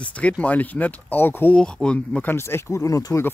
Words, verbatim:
Das dreht man eigentlich nicht arg hoch und man kann das echt gut unter Touring